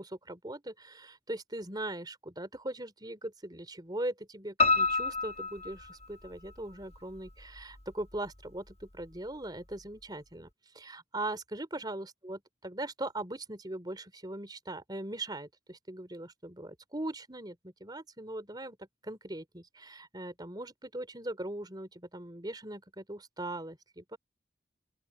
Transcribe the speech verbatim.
кусок работы. То есть ты знаешь, куда ты хочешь двигаться, для чего это тебе, какие чувства ты будешь испытывать. Это уже огромный такой пласт работы ты проделала, это замечательно. А скажи, пожалуйста, вот тогда что обычно тебе больше всего мечта э, мешает? То есть ты говорила, что бывает скучно, нет мотивации, но вот давай вот так конкретней. Э, там может быть очень загружено, у тебя там бешеная какая-то усталость, либо